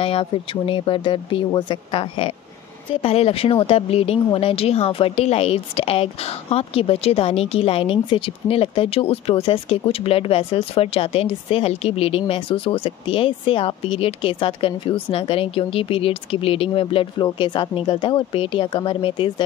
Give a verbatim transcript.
या फिर छूने पर दर्द भी हो सकता है। सबसे पहले लक्षण होता है ब्लीडिंग होना। जी हाँ, फर्टिलाइज्ड एग आपकी बच्चेदानी की लाइनिंग से चिपकने लगता है, जो उस प्रोसेस के कुछ ब्लड वेसल्स फट जाते हैं, जिससे हल्की ब्लीडिंग महसूस हो सकती है। इससे आप पीरियड के साथ कंफ्यूज ना करें, क्योंकि पीरियड्स की ब्लीडिंग में ब्लड फ्लो के साथ निकलता है और पेट या कमर में तेज़